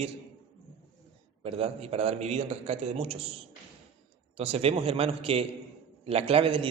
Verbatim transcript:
¿verdad? Y para dar mi vida en rescate de muchos. Entonces vemos, hermanos, que la clave del